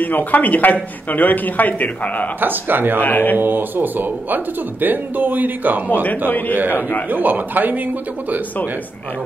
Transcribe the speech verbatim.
の神に入の領域に入ってるから。確かにあの、はい、そうそう割とちょっと殿堂入り感もあったので、要はまあタイミングということですね。そうですね。あの